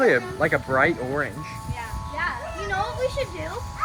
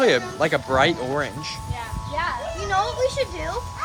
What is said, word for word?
Like a, like a bright orange. Yeah. Yeah. You know what we should do?